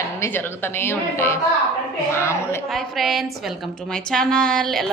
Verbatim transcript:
అన్నీ జరుగుతూనే ఉంటాయి మామూలే. Hi friends, welcome to my channel.